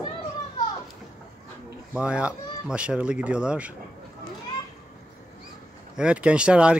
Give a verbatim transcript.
Bayağı başarılı gidiyorlar. Evet gençler, harika.